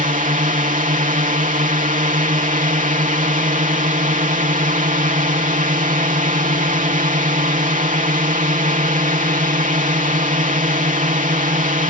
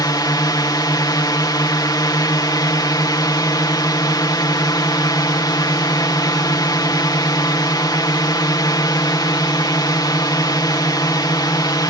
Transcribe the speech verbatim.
(no speech)